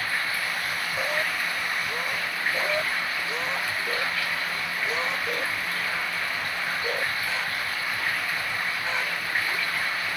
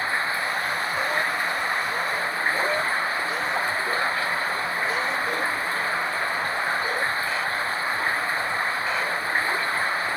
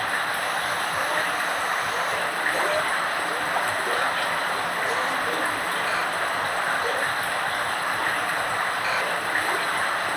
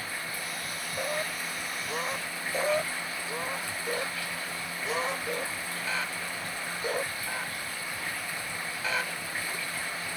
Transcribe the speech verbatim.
(no speech)